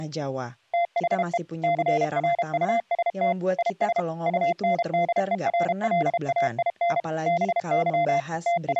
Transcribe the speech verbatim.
Jawa. Kita masih punya budaya ramah tamah yang membuat kita kalau ngomong itu muter-muter nggak pernah blak-blakan. Apalagi kalau membahas berita